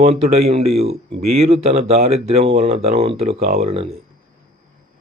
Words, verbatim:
ధనవంతుడై ఉండి వీరు తన దారిద్ర్యము వలన ధనవంతులు కావాలని